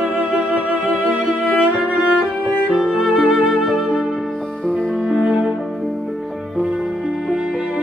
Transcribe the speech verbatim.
(no speech)